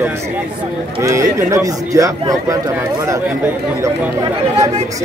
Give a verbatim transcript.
Eh, byonna bizijja lwakuba nti abantu balagenda okuwulira ku